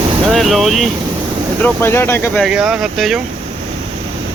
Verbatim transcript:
ਕਹਿੰਦੇ ਲਓ ਜੀ, ਇੱਧਰੋਂ ਪਹਿਲਾ ਟੈਂਕ ਪੈ ਗਿਆ ਖੱਤੇ 'ਚੋਂ।